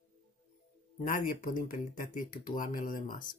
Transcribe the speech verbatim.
Nadie puede impedirte a ti que tú ames a los demás.